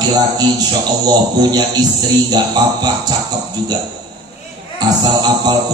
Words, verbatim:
laki-laki insya Allah punya istri nggak apa-apa, cakep juga, asal apal